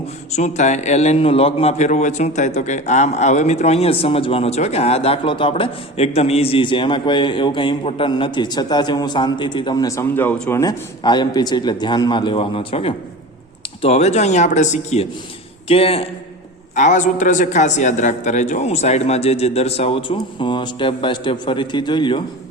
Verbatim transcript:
શું થાય એલ એનનું લોગમાં ફેરવવું શું થાય તો કે આમ હવે મિત્રો અહીંયા જ સમજવાનો છે કે આ દાખલો તો આપણે એકદમ ઇઝી છે, એમાં કોઈ એવું કંઈ ઇમ્પોર્ટન્ટ નથી, છતાં જ હું શાંતિથી તમને સમજાવું છું અને આઈએમપી છે એટલે ધ્યાનમાં લેવાનો છે. ઓકે, તો હવે જો અહીંયા આપણે શીખીએ કે આવા સૂત્ર છે, ખાસ યાદ રાખતા રહેજો. હું સાઈડમાં જે જે દર્શાવું છું સ્ટેપ બાય સ્ટેપ ફરીથી જોઈ લો.